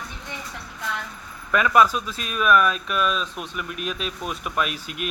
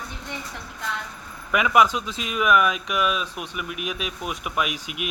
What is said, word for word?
ਭੈਣ ਪਰਸੋਂ ਤੁਸੀਂ ਇੱਕ ਸੋਸ਼ਲ ਮੀਡੀਆ ਤੇ ਪੋਸਟ ਪਾਈ ਸੀਗੀ